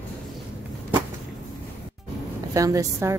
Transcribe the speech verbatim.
I found this Star